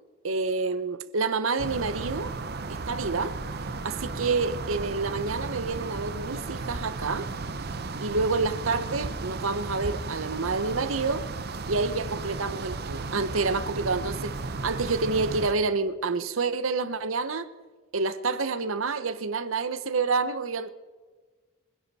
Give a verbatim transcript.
Eh, la mamá de mi marido está viva, así que en la mañana me vienen a ver mis hijas acá y luego en las tardes nos vamos a ver a la mamá de mi marido y ahí ya completamos el tour. Antes era más complicado, entonces antes yo tenía que ir a ver a mi, a mi suegra en las mañanas, en las tardes a mi mamá y al final nadie me celebraba a mí porque yo